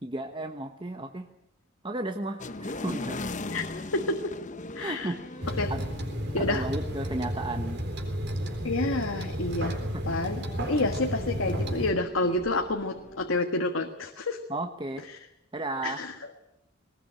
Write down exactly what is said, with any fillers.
tiga M, oke, oke. Oke, udah semua. Oke. Udah balik ke kenyataan. Iya, iya, apaan? Iya sih pasti kayak gitu. Ya udah kalau gitu aku mau O T W tidur kalau. Oke. Dadah.